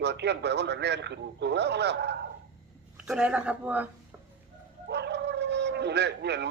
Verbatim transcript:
ตัวเทียนไปมันเล่นขึ้นตัวงามๆตัวไหนล่ะครับบัวนี่เลยเนี่ย